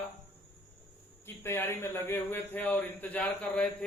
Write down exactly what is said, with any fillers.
की तैयारी में लगे हुए थे और इंतजार कर रहे थे